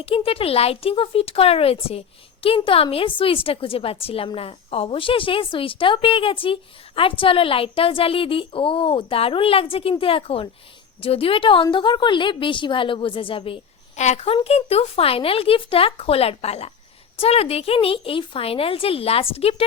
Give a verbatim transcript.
কিন্তু একটা লাইটিংও ফিট করা রয়েছে, কিন্তু আমি এর সুইচটা খুঁজে পাচ্ছিলাম না। অবশেষে সুইচটাও পেয়ে গেছি। আর চলো লাইটটাও জ্বালিয়ে দিই। ও দারুণ লাগছে কিন্তু এখন, যদিও এটা অন্ধকার করলে বেশি ভালো বোঝা যাবে। এখন কিন্তু ফাইনাল গিফটটা খোলার পালা। চলো দেখে নিই এই ফাইনাল যে লাস্ট গিফট